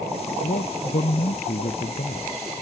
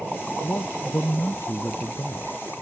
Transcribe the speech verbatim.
Well, I don't know. We would be done.